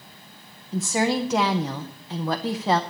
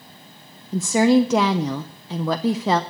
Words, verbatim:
Concerning Daniel and what befell